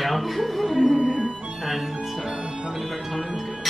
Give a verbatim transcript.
out and uh, having a great time together.